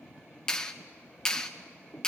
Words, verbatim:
(no speech)